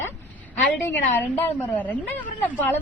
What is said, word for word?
Already இங்க நான் ரெண்டாவது முறை வரேன். ரெண்டாவது முறை நான் பல